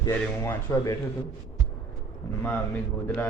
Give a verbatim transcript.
ત્યારે હું વાંચવા બેઠો હતો. માં અમિત ગોદડા